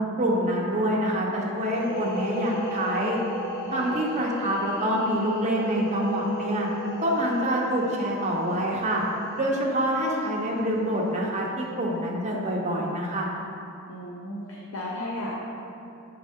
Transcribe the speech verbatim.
กลุ่มนั้นด้วยนะคะจะช่วยให้คนเนี้ยอยากใช้คำที่กระชับแล้วก็มีลูกเล่นในจังหวะเนี่ยก็มักจะถูกแชร์ต่อไว้ค่ะโดยเฉพาะถ้าใช้ในบริบทนะคะที่กลุ่มนั้นเจอบ่อยๆนะคะ อืมแล้วถ้าอยาก